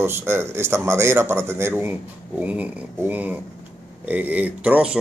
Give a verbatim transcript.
estas maderas para tener un, un, un eh, trozo